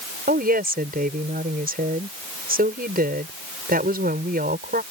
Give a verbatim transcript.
"Oh, yes," said Davy, nodding his head. "So he did. That was when we all cried."